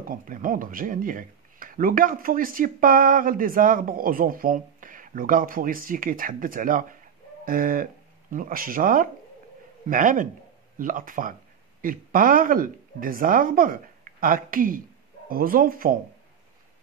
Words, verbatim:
Complément d'objet indirect. Le garde forestier parle des arbres aux enfants. Le garde forestier كيتحدث على الأشجار مع من؟ الأطفال. Il parle des arbres à qui? Aux enfants.